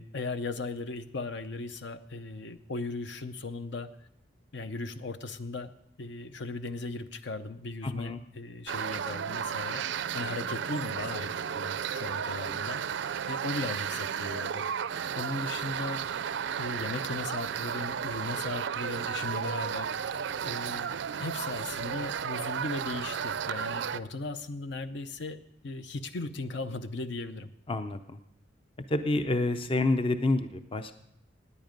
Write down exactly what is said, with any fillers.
Eğer yaz ayları, ilkbahar aylarıysa, eee, o yürüyüşün sonunda, yani yürüyüşün ortasında, eee, şöyle bir denize girip çıkardım. Bir Hı yüzme, hı. eee, şeyi yapardım vs. Hani hareketliyim ya, bayağı hareketli olarak spor kararında ve o birazcık sektiriyordu. Onun dışında, eee, yemek yeme saatlerim, uyuma saatlerim eşimle beraber, eee, hepsi aslında bozuldu ve değişti. Yani ortada aslında neredeyse, eee, hiçbir rutin kalmadı bile diyebilirim. Anladım. E, tabii, eee, senin de dediğin gibi baş